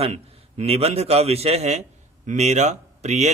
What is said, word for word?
निबंध का विषय है मेरा प्रिय